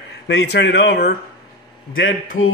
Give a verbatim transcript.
Then you turn it over, Deadpool